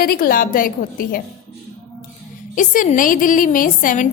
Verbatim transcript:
अधिक लाभदायक होती है। इससे नई दिल्ली में